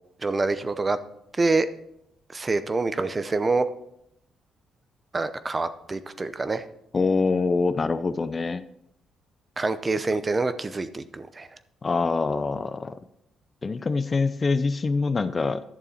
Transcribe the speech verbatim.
いろんな出来事があって、生徒も三上先生も、なんか変わっていくというかね、おー、なるほどね。関係性みたいなのが築いていくみたいな。ああ、で三上先生自身もなんか、